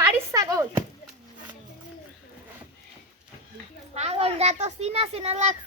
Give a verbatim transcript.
বাড়ির ছাগল ছাগলটা তো চিনা চিনা লাগছে।